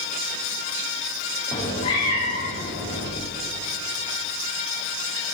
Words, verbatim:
(no speech)